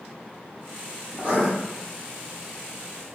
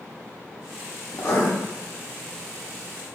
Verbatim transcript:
(no speech)